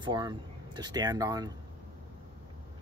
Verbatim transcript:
for him to stand on.